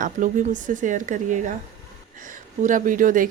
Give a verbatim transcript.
आप लोग भी मुझसे शेयर करिएगा, पूरा वीडियो देख